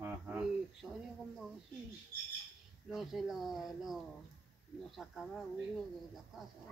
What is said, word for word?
Ajá. Y sueño como si no se lo, lo, lo sacaba uno de la casa.